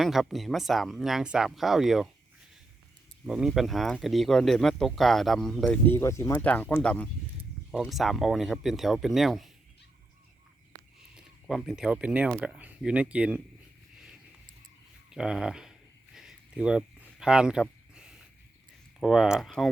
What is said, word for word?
ครับนี่มาสามยางสามข้าวเดียวบ่มีปัญหาก็ดีกว่าเดินมาตกกาดำได้ดีกว่าสิมาจ้างก้นดำของสามเอานี่ครับเป็นแถวเป็นแนวความเป็นแถวเป็นแนวก็อยู่ในเกณฑ์ถือว่าผ่านครับเพราะว่าเขา